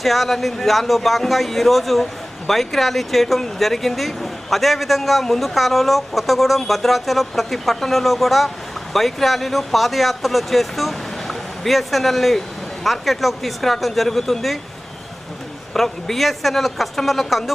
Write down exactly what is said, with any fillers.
చేయాలని దానిలో భాగంగా ఈరోజు బైక్ ర్యాలీ చేయడం జరిగింది. అదేవిధంగా ముందు కాలంలో కొత్తగూడెం, భద్రాచలం ప్రతి పట్టణంలో కూడా బైక్ ర్యాలీలు, పాదయాత్రలు చేస్తూ బిఎస్ఎన్ఎల్ని మార్కెట్లోకి తీసుకురావడం జరుగుతుంది. బిఎస్ఎన్ఎల్ కస్టమర్లకు అందు